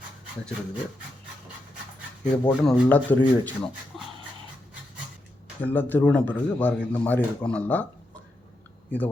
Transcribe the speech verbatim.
வச்சுருக்குது. இதை போட்டு நல்லா துருவி வச்சுக்கணும். எல்லாம் துருவின பிறகு பாருங்கள் இந்த மாதிரி இருக்கும். நல்லா இதை